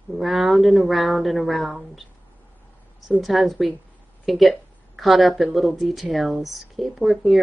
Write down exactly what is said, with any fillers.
Around and around and around. Sometimes we can get caught up in little details. Keep working your